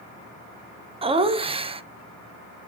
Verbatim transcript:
Ugh.